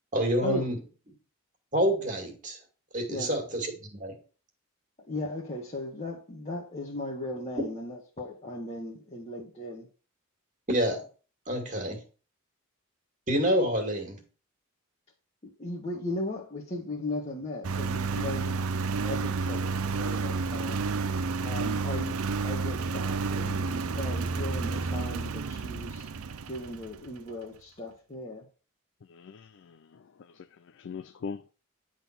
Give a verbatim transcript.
Are you oh. on Holgate? Is yeah. that the name? Yeah, okay, so that that is my real name, and that's what I'm in, in LinkedIn. Yeah, okay. Do you know Eileen? You, you know what? We think we've never met. But we've known everybody for a long time. Um, I, I wish that during the time that she was doing the eWorld stuff here. Mm, that's a connection, that's cool.